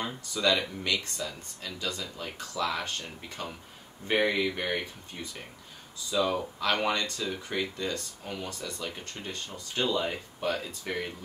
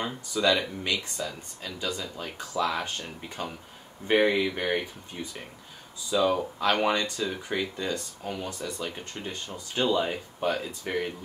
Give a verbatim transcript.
so that it makes sense and doesn't like clash and become very, very confusing. So I wanted to create this almost as like a traditional still life, but it's very